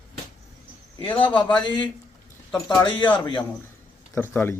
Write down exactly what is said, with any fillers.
ਇਹਦਾ ਬਾਬਾ ਜੀ ਤਰਤਾਲੀ ਹਜ਼ਾਰ ਰੁਪਇਆ ਮੁੱਲ। ਤਰਤਾਲੀ